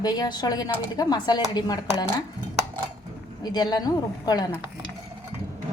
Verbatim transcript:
ಬೇಯೋಷ್ಟೊಳಗೆ ನಾವು ಇದಕ್ಕೆ ಮಸಾಲೆ ರೆಡಿ ಮಾಡ್ಕೊಳ್ಳೋಣ. ಇದೆಲ್ಲನೂ ರುಬ್ಕೊಳ್ಳೋಣ.